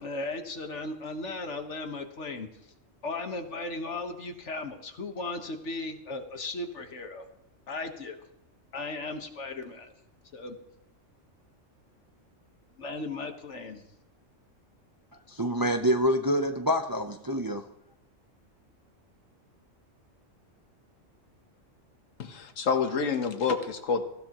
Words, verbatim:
All right, so on, on that, I'll land my plane. Oh, I'm inviting all of you camels. Who wants to be a, a superhero? I do. I am Spider-Man. So, landing my plane. Superman did really good at the box office too, yo. So I was reading a book. It's called